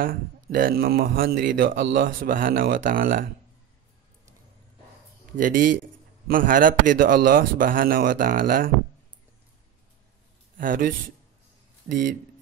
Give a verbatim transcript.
dan memohon ridho Allah Subhanahu wa taala. Jadi mengharap ridho Allah Subhanahu wa taala harus di